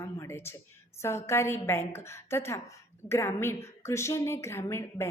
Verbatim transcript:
મળે છે. સહકારી બેંક તથા ગ્રામીણ કૃષિ અને ગ્રામીણ બેંક